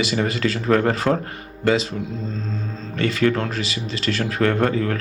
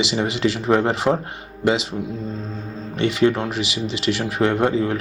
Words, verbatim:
this university tuition fee waiver for best um, if you don't receive this tuition fee waiver, you will